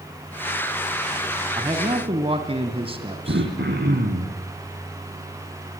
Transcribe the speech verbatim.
I have not been walking in his steps.